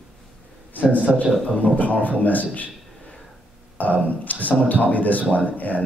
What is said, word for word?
sends such a, a more powerful message. Um, someone taught me this one, and